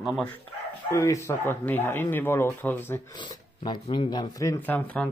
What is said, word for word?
Na most ő is szokott néha innivalót hozni, meg minden frincen